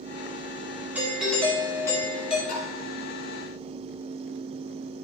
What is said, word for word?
(no speech)